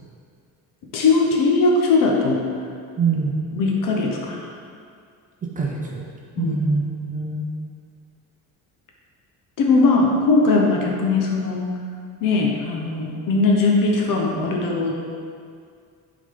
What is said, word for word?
一応契約書だと、うん、もういっかげつかな。いっかげつ。うん。でもまあ、今回は逆にその、ねえ、あの、みんな準備期間が終わるだろう